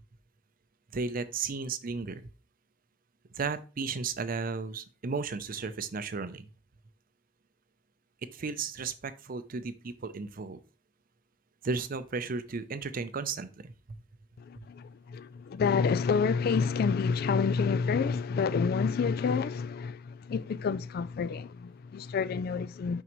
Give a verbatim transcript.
They let scenes linger. That patience allows emotions to surface naturally. It feels respectful to the people involved. There's no pressure to entertain constantly. That a slower pace can be challenging at first, but once you adjust, it becomes comforting. You start noticing